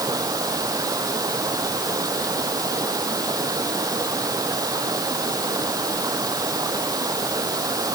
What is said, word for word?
(no speech)